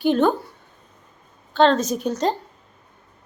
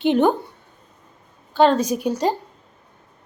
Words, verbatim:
কি লো কারা দিছে খেলতে?